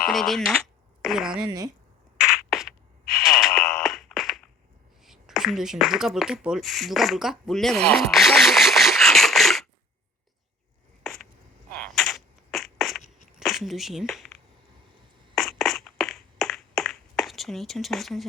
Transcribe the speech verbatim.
그래도 했나? 여길 안 했네. 조심조심. 누가 볼게? 뭘, 누가 볼까? 몰래 먹는 누가 볼... 조심조심. 천천히 천천히 천천히.